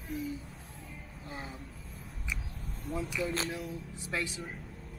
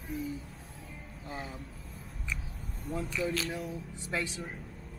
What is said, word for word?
the um, one thirty mil spacer